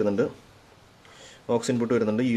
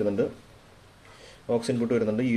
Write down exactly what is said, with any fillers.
വരുന്നുണ്ട്, aux input വരുന്നുണ്ട്.